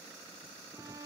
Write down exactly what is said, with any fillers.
(no speech)